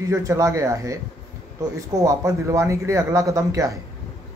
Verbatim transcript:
जो चला गया है तो इसको वापस दिलवाने के लिए अगला कदम क्या है?